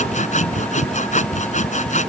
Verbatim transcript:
(no speech)